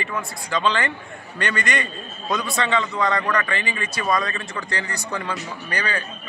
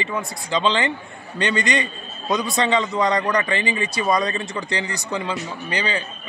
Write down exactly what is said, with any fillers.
eight one six double nine మేము ఇది పొదుపు సంఘాల ద్వారా కూడా ట్రైనింగ్లు ఇచ్చి వాళ్ళ దగ్గర నుంచి కూడా తేనె తీసుకొని మేమే